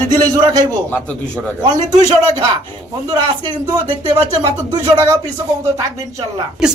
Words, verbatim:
দিলে জোড়া খাইবো মাত্র দুইশো টাকা, অনলি দুইশো টাকা। বন্ধুরা আজকে কিন্তু দেখতে পাচ্ছেন মাত্র দুইশো টাকা পিসও কবুতর থাকবে ইনশাআল্লাহ।